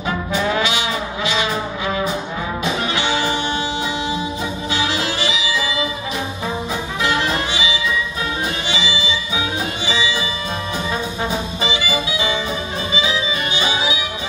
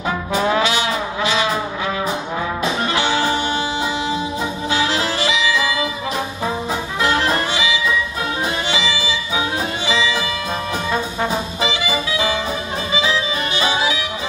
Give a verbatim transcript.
(no speech)